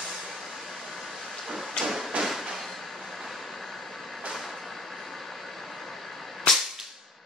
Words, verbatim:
(no speech)